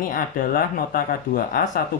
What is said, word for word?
Ini adalah nota K dua A satu